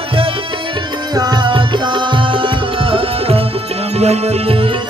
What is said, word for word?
आता